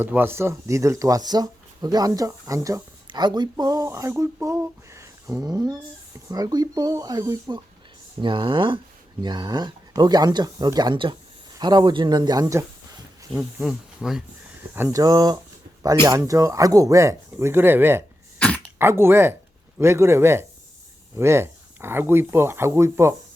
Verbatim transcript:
너도 왔어? 니들 또 왔어? 여기 앉아, 앉아. 아이고 이뻐, 아이고 이뻐. 음, 아이고 이뻐, 아이고 이뻐. 냐, 냐. 여기 앉아, 여기 앉아. 할아버지 있는데 앉아. 응, 응. 앉아. 빨리 앉아. 아이고 왜? 왜 그래 왜? 아이고 왜? 왜 그래 왜? 왜? 아이고 이뻐, 아이고 이뻐.